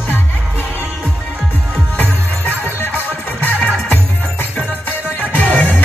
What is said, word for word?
(no speech)